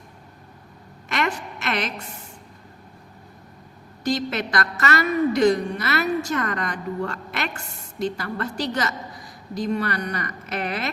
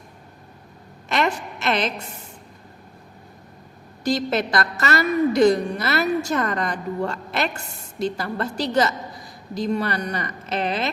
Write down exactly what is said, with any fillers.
f x dipetakan dengan cara dua x ditambah tiga, di mana x